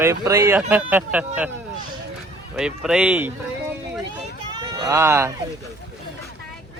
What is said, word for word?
May pray. May pray. Ah.